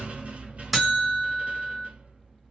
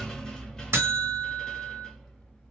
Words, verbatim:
(no speech)